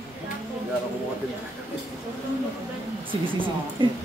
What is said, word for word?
Sige, sige, sige.